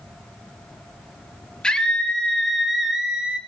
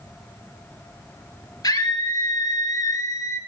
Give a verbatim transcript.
(no speech)